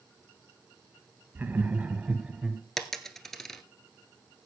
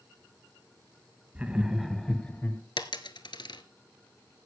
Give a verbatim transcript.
(no speech)